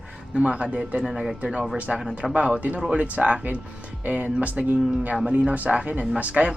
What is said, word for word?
ng mga kadete na nag-turn over sa akin ng trabaho, tinuro ulit sa akin and mas naging uh, malinaw sa akin and mas kayang